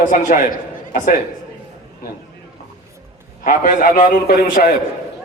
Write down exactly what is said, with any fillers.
হাসান সাহেব আছে, হাফেজ আনোয়ারুল করিম সাহেব।